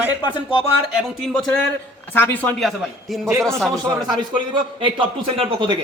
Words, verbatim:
একশো percent cover এবং তিন বছরের সার্ভিস ওয়ারেন্টি আছে ভাই। তিন বছরের সার্ভিস করে দিব এই টপ টু সেন্টার পক্ষ থেকে।